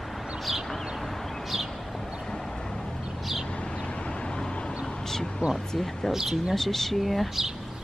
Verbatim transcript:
Ci può, zia, zia, non si